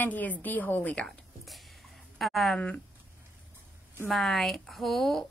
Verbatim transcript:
and he is the holy God. Um, my whole